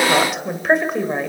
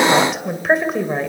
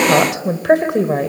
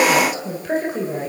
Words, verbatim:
pot went perfectly right.